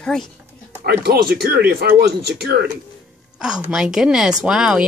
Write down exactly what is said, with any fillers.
Hurry. I'd call security if I wasn't security. Oh, my goodness. Wow.